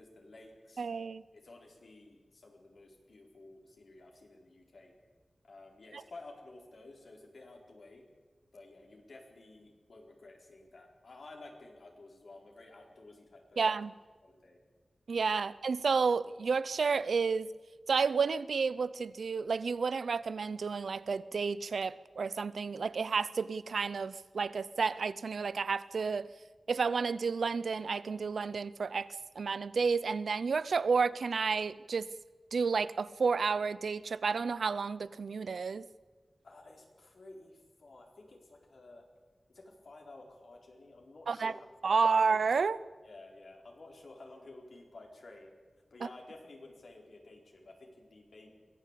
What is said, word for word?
The lakes. Hey. It's honestly some of the most beautiful scenery I've seen in the U K. Um, yeah, it's quite up north though, so it's a bit out the way. But yeah, you definitely won't regret seeing that. I, I like doing outdoors as well. I'm a very outdoorsy type person. Yeah. Yeah. And so Yorkshire is, so I wouldn't be able to do, like, you wouldn't recommend doing like a day trip or something. Like, it has to be kind of like a set itinerary. Like, I have to, if I want to do London, I can do London for X amount of days and then Yorkshire, or can I just do like a four hour day trip? I don't know how long the commute is. Uh, it's pretty far. I think it's like a, it's like a five hour car journey. I'm not Oh, sure. that's far. Yeah, yeah. I'm not sure how long it will be by train. But yeah, I definitely wouldn't say it would be a day trip. I think it'd be maybe